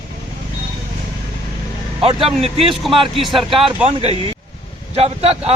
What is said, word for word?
और जब नीतीश कुमार की सरकार बन गई, जब तक